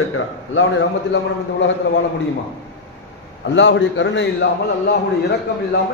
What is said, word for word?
அல்லாஹ்வுடைய ரஹ்மத் இல்லாமல் நம்ம இந்த உலகத்தில் வாழ முடியுமா? அல்லாஹ்வுடைய கருணை இல்லாமல், அல்லாஹ்வுடைய இரக்கம் இல்லாமல்